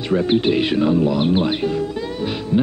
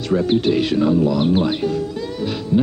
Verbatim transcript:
its reputation on long life.